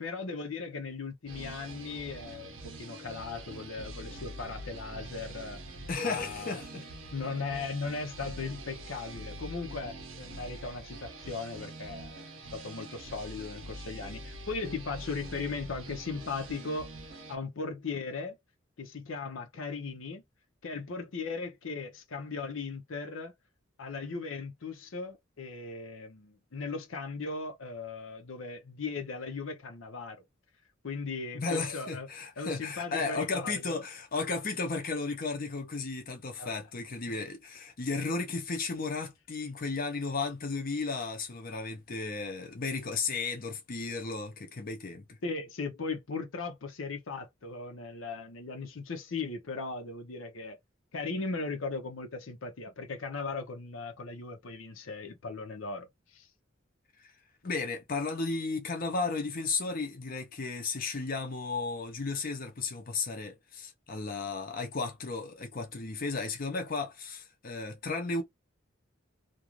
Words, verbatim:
Però devo dire che negli ultimi anni è un pochino calato con le, con le sue parate laser, uh, non, è, non è stato impeccabile. Comunque merita una citazione perché è stato molto solido nel corso degli anni. Poi io ti faccio un riferimento anche simpatico a un portiere che si chiama Carini, che è il portiere che scambiò l'Inter alla Juventus e nello scambio uh, dove diede alla Juve Cannavaro. Quindi questo è un simpatico eh, ho capito, ho capito perché lo ricordi con così tanto affetto, incredibile. Gli errori che fece Moratti in quegli anni novanta duemila sono veramente bei ricordi. Seedorf, Pirlo, che, che bei tempi. Sì, sì, poi purtroppo si è rifatto nel, negli anni successivi, però devo dire che Carini me lo ricordo con molta simpatia, perché Cannavaro con, con la Juve poi vinse il pallone d'oro. Bene, parlando di Cannavaro e difensori, direi che se scegliamo Giulio Cesar possiamo passare alla- ai quattro, ai quattro di difesa e secondo me qua, eh, tranne